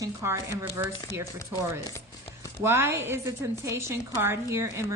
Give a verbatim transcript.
card in reverse here for Taurus. Why is the temptation card here in